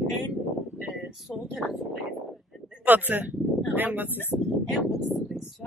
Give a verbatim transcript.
En e, sol tarafındayız. Batı. Ha, en batı. En batısındayız şu an.